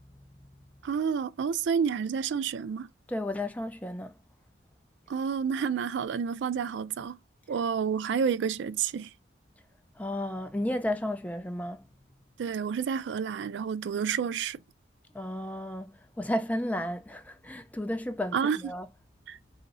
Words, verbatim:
哦哦，所以你还是在上学吗？对，我在上学呢。哦，那还蛮好的，你们放假好早。我我还有一个学期。啊，你也在上学是吗？对，我是在荷兰，然后读的硕士。啊，我在芬兰，读的是本啊，科。